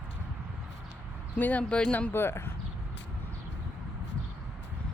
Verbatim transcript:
May number number.